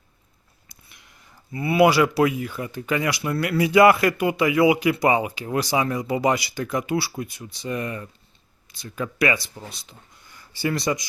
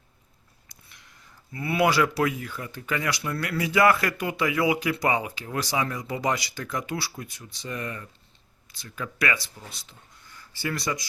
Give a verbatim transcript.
може поїхати. Звісно, мідяхи тут, йолки-палки. Ви самі побачите катушку цю, це, це капець просто. сімдесят